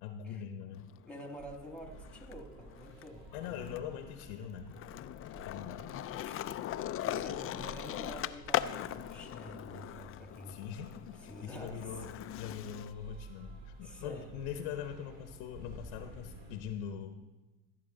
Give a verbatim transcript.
A bullying, mano. Minha namorada teve uma hora que se tirou, cara. É, não, eu normalmente tiro, né? Sim, sim, já virou, já virou rotina. Nesse casamento não passou, não passaram pedindo